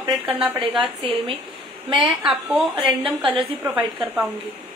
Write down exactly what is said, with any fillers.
Operate करना पड़ेगा cell में, मैं आपको रैंडम कलर्स ही प्रोवाइड कर पाऊंगी।